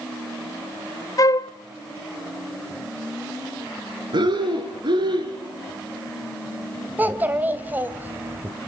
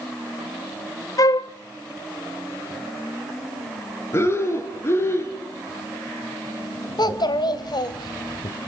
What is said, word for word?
Dentro,